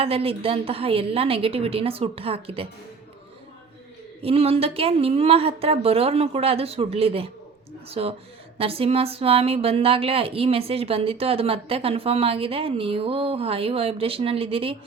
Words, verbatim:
ಅದರಲ್ಲಿದ್ದಂತಹ ಎಲ್ಲ ನೆಗೆಟಿವಿಟಿನ ಸುಟ್ಟು ಹಾಕಿದೆ. ಇನ್ನು ಮುಂದಕ್ಕೆ ನಿಮ್ಮ ಹತ್ರ ಬರೋರ್ನು ಕೂಡ ಅದು ಸುಡಲಿದೆ. ಸೊ ನರಸಿಂಹಸ್ವಾಮಿ ಬಂದಾಗಲೇ ಈ ಮೆಸೇಜ್ ಬಂದಿತ್ತು, ಅದು ಮತ್ತೆ ಕನ್ಫರ್ಮ್ ಆಗಿದೆ. ನೀವು ಹೈ ವೈಬ್ರೇಷನಲ್ಲಿದ್ದೀರಿ,